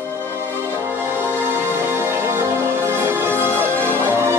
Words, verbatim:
(no speech)